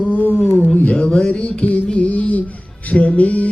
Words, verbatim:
ఎవరికి నీ క్షమే